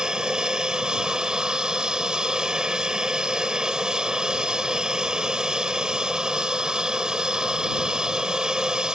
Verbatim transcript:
(no speech)